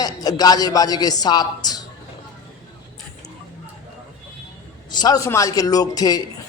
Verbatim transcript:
गाजे बाजे के साथ सर्व समाज के लोग थे।